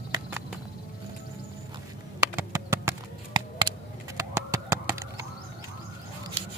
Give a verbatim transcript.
(no speech)